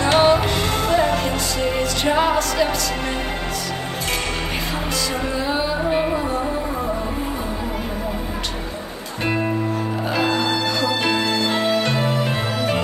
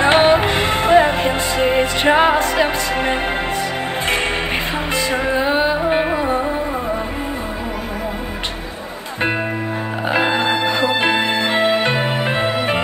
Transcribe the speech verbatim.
It's just emptiness. We found so loud.